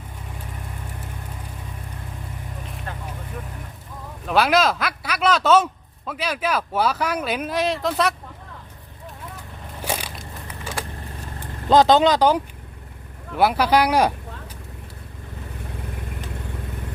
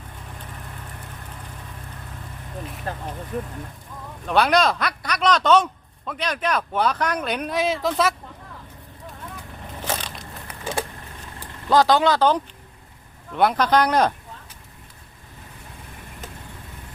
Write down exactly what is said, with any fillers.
ระวังเด้อฮักฮักล้อตรงพวกแก้วแก้วขวาข้างเหรนไอ้ต้นซักล้อตรงล้อตรงระวังข้างๆเด้อ